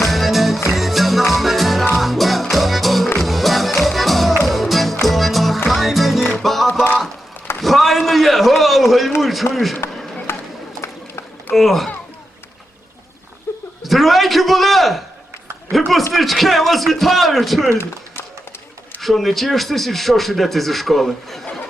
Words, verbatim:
Файно є, голову гальмуй, чуєш? О! Здоровенькі були! Випускнички, я вас вітаю, чуєте? Що, не тішитесь, що ж йдете зі школи?